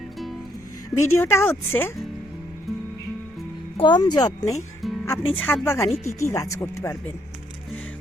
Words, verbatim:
ভিডিওটা হচ্ছে কম যত্নে আপনি ছাদ বাগানে কি কি গাছ করতে পারবেন।